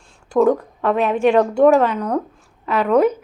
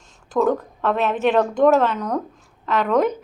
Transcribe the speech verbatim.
થોડુંક હવે આવી રીતે રગદોળવાનું આ રોલ